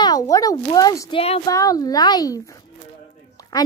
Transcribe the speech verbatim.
Wow, what a worst day of our life.